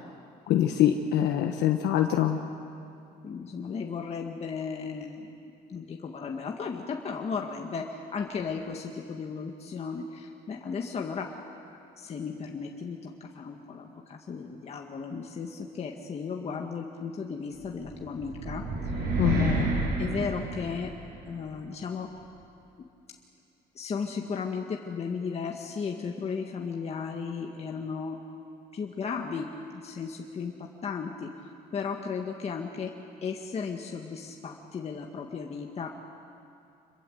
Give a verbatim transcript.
Quindi sì, eh, senz'altro. Quindi insomma lei vorrebbe, non dico vorrebbe la tua vita, però vorrebbe anche lei questo tipo di evoluzione. Beh, adesso allora, se mi permetti, mi tocca fare un po' l'avvocato del diavolo, nel senso che se io guardo il punto di vista della tua amica, eh, Mh. è vero che, eh, diciamo, sono sicuramente problemi diversi e i tuoi problemi familiari erano più gravi, nel senso più impattanti, però credo che anche essere insoddisfatti della propria vita